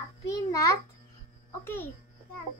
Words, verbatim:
Peanut. Okay, yan.